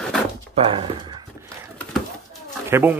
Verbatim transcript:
빵. 개봉.